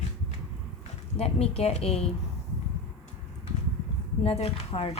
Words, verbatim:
Let me get a another card.